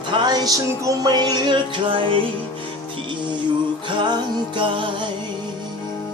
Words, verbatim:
ท้ายฉันก็ไม่เหลือใครที่อยู่ข้างกาย